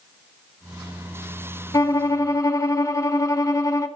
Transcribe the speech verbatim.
(no speech)